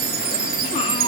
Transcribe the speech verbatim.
(no speech)